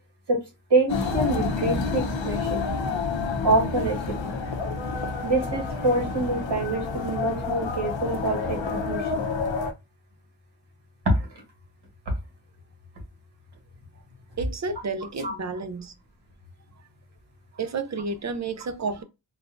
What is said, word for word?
Substantial literacy expression often is required. This is forcing designers to be much more careful about attribution. It's a delicate balance. If a creator makes a copy